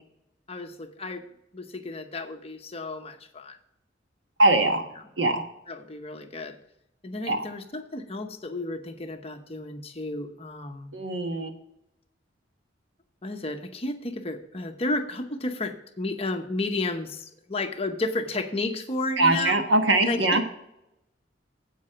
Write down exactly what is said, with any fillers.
I was look I was thinking that that would be so much fun. Oh, yeah. Yeah. That would be really good. And then I Yeah. there was something else that we were thinking about doing too, um Mm. what is it? I can't think of it. Uh, there are a couple different me um, mediums, like, uh, different techniques for it, you know? Gotcha. And Okay. I can't Yeah.